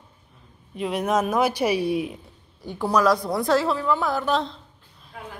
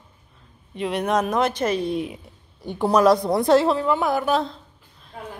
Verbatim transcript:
Yo vine anoche y, y como a las once dijo mi mamá, ¿verdad?